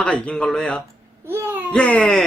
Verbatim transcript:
가 이긴 걸로 해요. 예! 예!